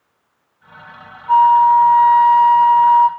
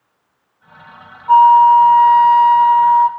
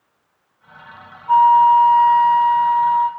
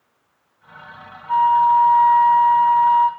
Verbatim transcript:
(no speech)